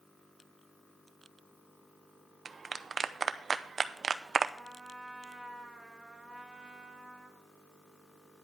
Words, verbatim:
(no speech)